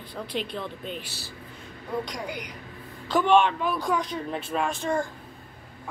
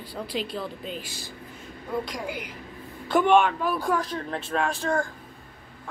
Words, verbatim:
I'll take y'all to base. Okay. Come on, Bone Crusher, Mixmaster.